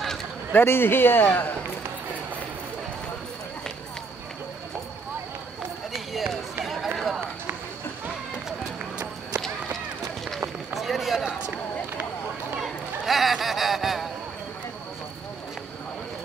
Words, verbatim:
That is here. That is here. See Ariana. See Ariana.